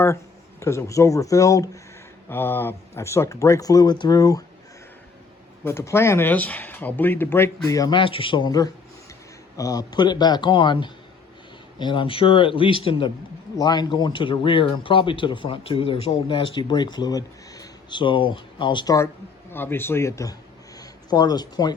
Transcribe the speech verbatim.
because it was overfilled. Uh, I've sucked brake fluid through. But the plan is I'll bleed the brake, the uh, master cylinder, uh, put it back on, and I'm sure at least in the line going to the rear and probably to the front too, there's old nasty brake fluid. So I'll start obviously at the farthest point